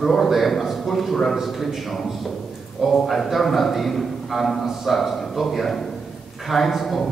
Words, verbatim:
explore them as cultural descriptions of alternative and, as such, utopian kinds of